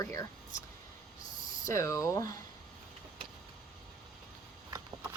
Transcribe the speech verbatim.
here. So